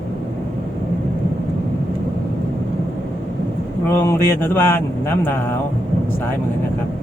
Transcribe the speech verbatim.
โรงเรียนอนุบาลน้ำหนาวซ้ายมือนะครับ